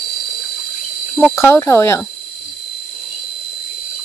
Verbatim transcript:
Một khâu thôi à.